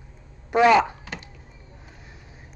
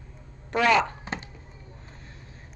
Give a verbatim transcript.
Bruh.